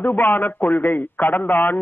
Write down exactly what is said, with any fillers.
மதுபான கொள்கை கடந்த ஆண்டு